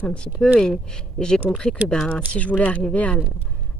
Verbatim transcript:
un petit peu et, et j'ai compris que ben, si je voulais arriver à,